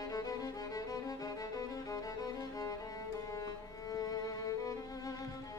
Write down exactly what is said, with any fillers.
(no speech)